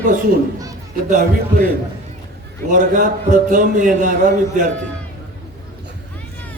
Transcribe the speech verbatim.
पासून ते दहावी पर्यंत वर्गात प्रथम येणारा विद्यार्थी